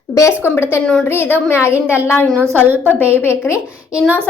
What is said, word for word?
ಬೇಯಿಸ್ಕೊಂಡ್ಬಿಡ್ತೇನೆ ನೋಡ್ರಿ. ಇದು ಮ್ಯಾಗಿಂದೆಲ್ಲ ಇನ್ನೊಂದು ಸ್ವಲ್ಪ ಬೇಯಬೇಕ್ರಿ. ಇನ್ನೊಂದು